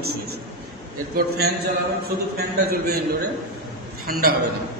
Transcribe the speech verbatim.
Switch. এরপর fan চালাবেন, শুধু ফ্যানটা চলবে ইনডোরে, ঠান্ডা হবে না।